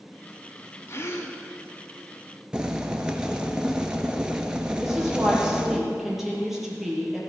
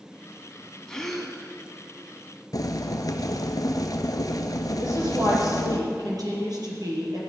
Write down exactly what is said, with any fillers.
This is why sleep continues to be a